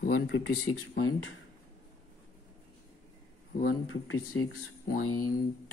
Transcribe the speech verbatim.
one fifty-six point one fifty-six point